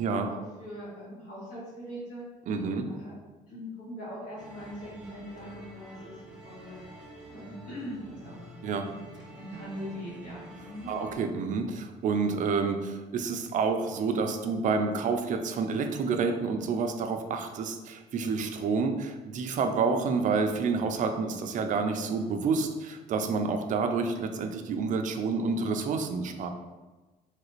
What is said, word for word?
Ja. für, ähm, Haushaltsgeräte, Mhm. äh, gucken wir auch erst mal im Secondhand-Laden, quasi, bevor wir, ähm, Verzeihung, Ja. in 'n Handel gehen, ja. Mhm. Ah, okay, mhm. Und, ähm, ist es auch so, dass du beim Kauf jetzt von Elektrogeräten und so was darauf achtest, wie viel Strom die verbrauchen? Weil vielen Haushalten ist das ja gar nicht so bewusst, dass man auch dadurch letztendlich die Umwelt schonen und Ressourcen sparen.